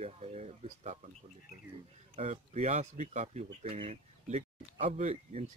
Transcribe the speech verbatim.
है विस्थापन को लेकर। प्रयास भी काफ़ी होते हैं, लेकिन अब